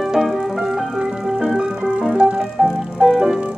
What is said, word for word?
(no speech)